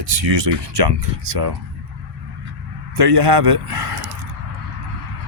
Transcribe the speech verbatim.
it's usually junk. So there you have it.